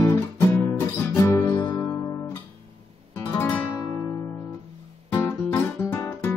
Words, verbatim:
(no speech)